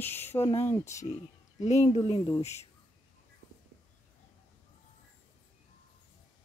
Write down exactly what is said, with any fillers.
Apaixonante. Lindo, linducho.